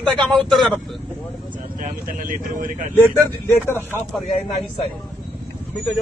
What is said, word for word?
का आम्हाला उत्तर द्या फक्त. आम्ही त्यांना लेटर वगैरे काढलं. लेटर लेटर हा पर्याय नाही साहेब. तुम्ही त्याच्या